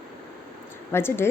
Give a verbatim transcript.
வச்சுட்டு